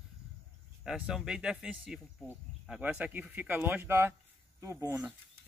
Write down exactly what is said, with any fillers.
Elas são bem defensivas um pouco. Agora essa aqui fica longe da tubuna.